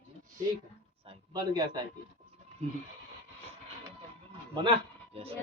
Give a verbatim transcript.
ठीक है, बन गया साइकिल बना।